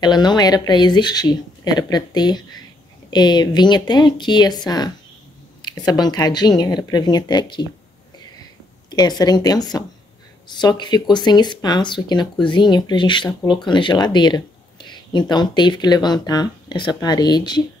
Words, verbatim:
ela não era para existir, era para ter, é, vir até aqui essa, essa bancadinha, era para vir até aqui. Essa era a intenção. Só que ficou sem espaço aqui na cozinha pra gente estar colocando a geladeira. Então, teve que levantar essa parede